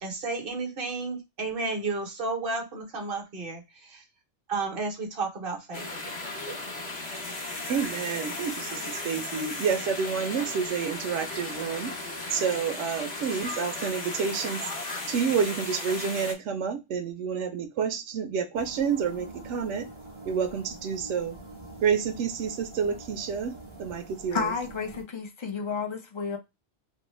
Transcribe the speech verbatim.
and say anything, amen, you're so welcome to come up here um, as we talk about faith. Amen. Thank you, Sister Stacy. Yes, everyone, this is an interactive room. So uh, please, I'll send invitations to you, or you can just raise your hand and come up. And if you want to have any questions, you have questions or make a comment, you're welcome to do so. Grace and peace to you, Sister Lakeisha. The mic is yours. Hi, grace and peace to you all as well.